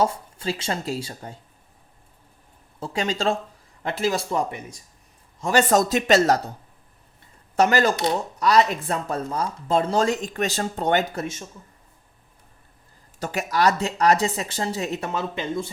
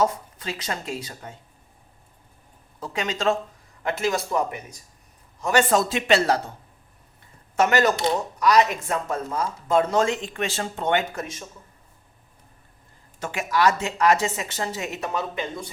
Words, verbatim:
Of friction કહી શકાય. Okay મિત્રો, આટલી વસ્તુ આપેલી છે. હવે સૌથી પહેલાં તો તમે લોકો આ એક્ઝામ્પલમાં બર્નોલી ઇક્વેશન પ્રોવાઈડ કરી શકો? તો કે આ આ જે સેક્શન છે એ તમારું પહેલું